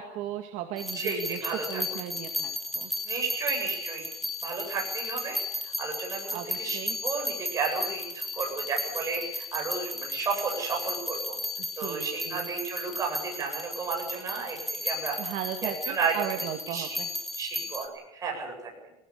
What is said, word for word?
থাকো, সবাই নিজের নিজস্ব পরিচয় নিয়ে থাকবো। নিশ্চয়ই নিশ্চয়ই ভালো থাকতেই হবে। আলোচনাগুলো থেকে শিখবো, নিজেকে আরো করবো, যাকে বলে আরো মানে সফল সফল করবো। তো সেইভাবেই চলুক আমাদের নানা রকম আলোচনা। এর থেকে আমরা ভালো থাকবো, আরো গল্প হবে, শিখবো অনেক। হ্যাঁ, ভালো থাকবে।